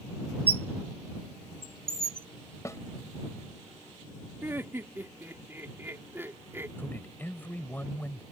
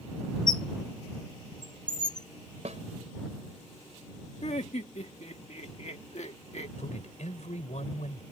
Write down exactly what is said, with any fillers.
How did everyone win?